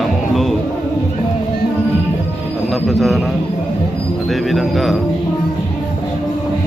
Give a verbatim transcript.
గ్రామంలో అన్నప్రసాదన అదేవిధంగా